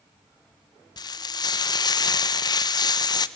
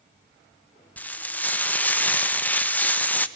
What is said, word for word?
(no speech)